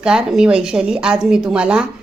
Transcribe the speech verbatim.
नमस्कार, मी वैशाली. आज मी तुम्हाला